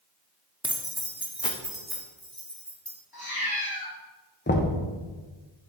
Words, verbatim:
(no speech)